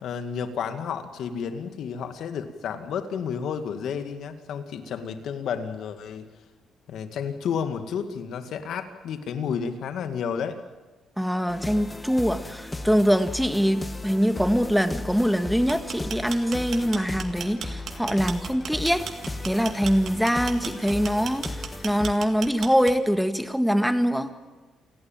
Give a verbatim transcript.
Ờ, nhiều quán họ chế biến thì họ sẽ được giảm bớt cái mùi hôi của dê đi nhá, xong chị chấm với tương bần rồi ờ, chanh chua một chút thì nó sẽ át đi cái mùi đấy khá là nhiều đấy. À, chanh chua. Thường thường chị hình như có một lần có một lần duy nhất chị đi ăn dê nhưng mà hàng đấy họ làm không kỹ ấy, thế là thành ra chị thấy nó nó nó nó bị hôi ấy, từ đấy chị không dám ăn nữa.